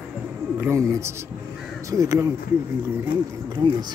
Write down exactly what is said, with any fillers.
groundnuts. So the ground, ground, groundnuts.